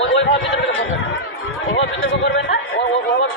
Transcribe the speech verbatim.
ওইভাবে বিতর্ক করবেন ওইভাবে বিতর্ক করবেন না।